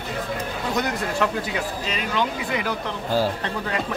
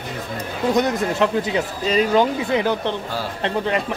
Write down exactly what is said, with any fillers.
কোন খোঁজে দিছেন সব কিছু ঠিক আছে এর রং দিছে এটাও তো একমাত্র